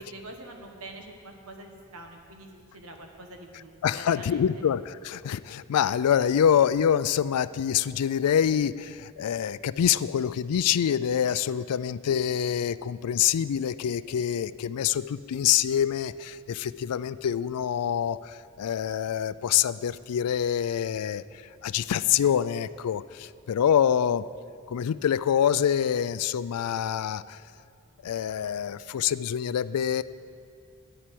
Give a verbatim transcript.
le cose vanno bene c'è qualcosa di strano e quindi succederà qualcosa di brutto, cioè Addirittura. Ma allora io io insomma ti suggerirei ehm, capisco quello che dici ed è assolutamente comprensibile che che che messo tutto insieme effettivamente uno, ehm, possa avvertire agitazione, ecco. Però come tutte le cose insomma, ehm, forse bisognerebbe